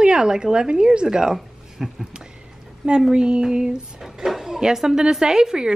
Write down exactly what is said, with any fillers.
Yeah, like eleven years ago. Memories. You have something to say for your